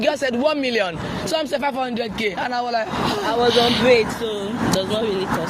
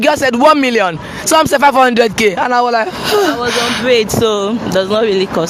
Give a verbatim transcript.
girl said one million. Some say five hundred K. And I was like, I was on grade, so it does not really cost.